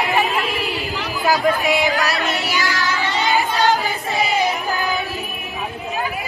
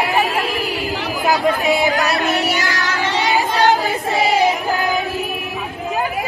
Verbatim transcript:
सबसे बढ़िया